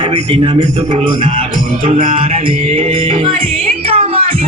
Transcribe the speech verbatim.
పెట్టిన మెతుకులు నా గొంతు జారవే.